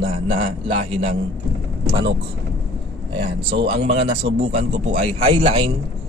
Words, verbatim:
na, na lahi ng manok. Ayan. So ang mga nasubukan ko po ay Highline